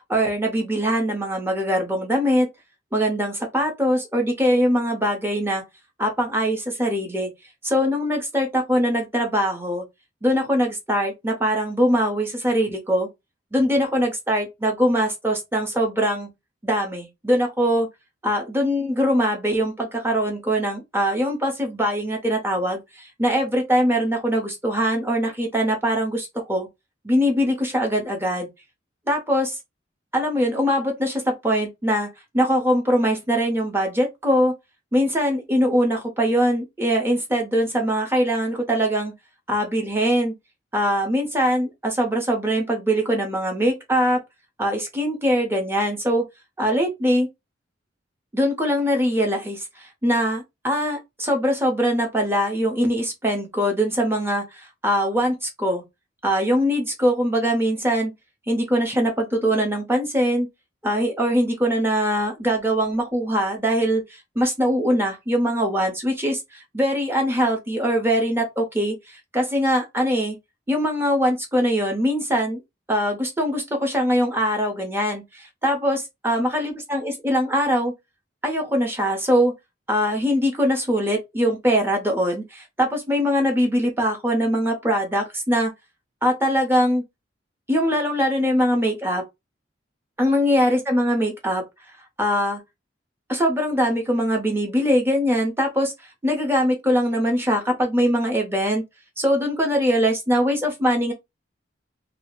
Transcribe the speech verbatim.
or nabibilhan ng mga magagarbong damit, magandang sapatos, or di kaya yung mga bagay na, ah, pang-ayos sa sarili. So, nung nag-start ako na nagtrabaho, dun ako nag-start na parang bumawi sa sarili ko. Dun din ako nag-start na gumastos ng sobrang dami. Dun ako, ah, dun grumabe yung pagkakaroon ko ng, ah, yung impulsive buying na tinatawag, na everytime meron ako nagustuhan or nakita na parang gusto ko, binibili ko siya agad-agad. Tapos, alam mo yun, umabot na siya sa point na nako-compromise na rin yung budget ko. Minsan inuuna ko pa yon, eh, instead dun sa mga kailangan ko talagang, ah, bilhin. Ah, minsan, ah, sobra-sobra yung pagbili ko ng mga makeup, ah, skincare, ganyan. So, ah, lately dun ko lang na-realize na, ah, sobra-sobra na pala yung ini-spend ko dun sa mga, ah, wants ko. Ah, yung needs ko kumbaga minsan hindi ko na siya napagtutuunan ng pansin, ah, hi- or hindi ko na nagagawang makuha dahil mas nauuna yung mga wants, which is very unhealthy or very not okay. Kasi nga ano, eh, yung mga wants ko na yon minsan, ah, gustong-gusto ko siya ngayong araw, ganyan. Tapos, ah, makalipas ng is ilang araw, ayoko na siya. So, ah, hindi ko nasulit yung pera doon. Tapos may mga nabibili pa ako ng mga products na, ah, talagang yung lalong-lalo na yung mga makeup, ang nangyayari sa mga makeup, ah, sobrang dami kong mga binibili, ganyan. Tapos nagagamit ko lang naman siya kapag may mga event. So, dun ko na-realize na waste of money